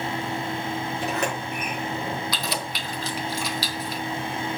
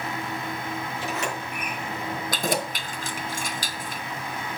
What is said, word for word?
(no speech)